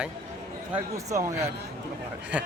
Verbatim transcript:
Saygı ustam ama yani.